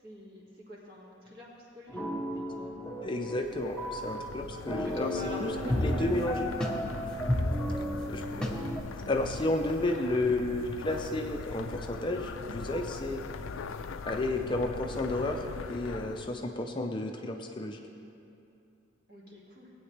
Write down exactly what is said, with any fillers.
C'est c'est quoi? C'est un thriller psychologique? Exactement, c'est un thriller psychologique. Alors c'est plus les deux mélangés. Alors si on devait le classer en pourcentage, je dirais que c'est allez, quarante pour cent d'horreur et euh, soixante pour cent de thriller psychologique. Ok, cool.